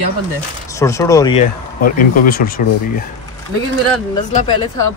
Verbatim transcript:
क्या बंद है? सुड़सुड़ हो रही है और इनको भी सुड़सुड़ हो रही है। लेकिन मेरा नज़ला पहले था,